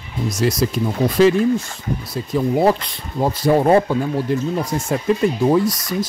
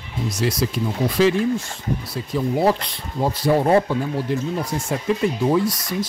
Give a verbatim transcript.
Vamos ver se aqui não conferimos. Esse aqui é um Lotus, Lotus Europa, né? Modelo mil novecentos e setenta e dois,